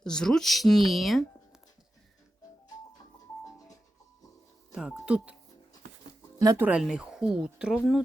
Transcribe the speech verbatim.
зручні. Так, тут натуральне хутро внутрі.